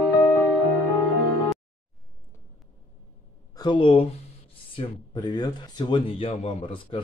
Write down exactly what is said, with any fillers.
Hello, всем привет! Сегодня я вам расскажу